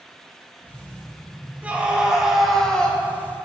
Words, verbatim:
(no speech)